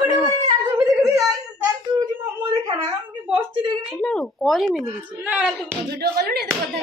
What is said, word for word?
কদিন দেখেছি না, ভিডিও কল